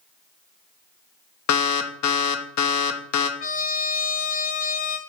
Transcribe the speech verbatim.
(no speech)